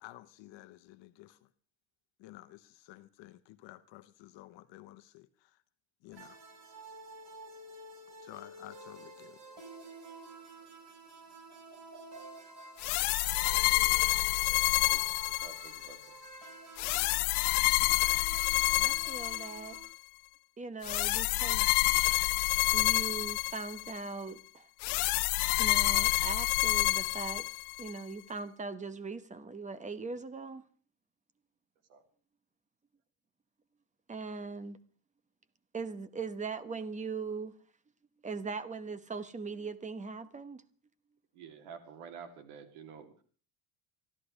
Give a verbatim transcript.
I don't see that as any different. You know, it's the same thing. People have preferences on what they want to see, you know. So I, I totally get it. You know, because you found out, you know, after the fact, you know, you found out just recently, what, eight years ago? And is is that when you, is that when this social media thing happened? Yeah, it happened right after that, you know.